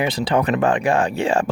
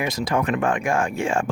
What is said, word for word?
Harrison talking about a God. Yeah, I